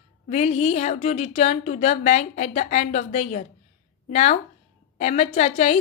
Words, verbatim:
will he have to return to the bank at the end of the year? Now, Ahmed Chacha is